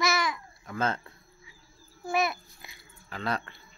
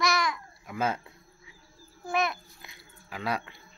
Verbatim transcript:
அம்மா, அண்ணா,